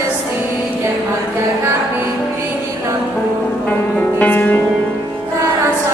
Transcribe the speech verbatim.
(no speech)